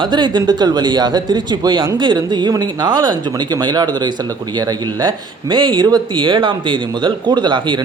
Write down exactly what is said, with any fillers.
மதுரை திண்டுக்கல் வழியாக திருச்சி போய் அங்கே இருந்து ஈவினிங் நாலு அஞ்சு மணிக்கு மயிலாடுதுறை செல்லக்கூடிய ரயிலில் மே இருபத்தி ஏழாம் தேதி முதல் கூடுதலாக